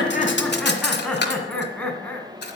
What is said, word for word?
(no speech)